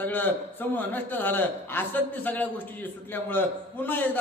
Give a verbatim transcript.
सगळं समूळ नष्ट झालं. आसक्ती सगळ्या गोष्टीची सुटल्यामुळं पुन्हा एकदा